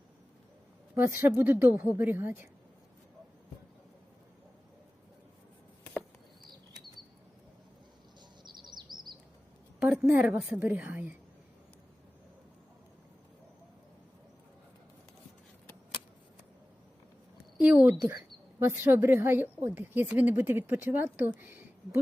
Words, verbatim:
Вас ще буду довго оберігати. Партнер вас оберігає. І відпочинок. Вас ще оберігає відпочинок. Якщо ви не будете відпочивати, то